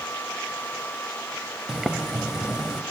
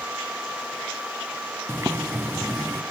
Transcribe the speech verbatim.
(no speech)